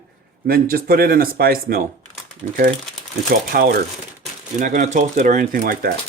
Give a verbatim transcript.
And then just put it in a spice mill, okay, into a powder. You're not going to toast it or anything like that.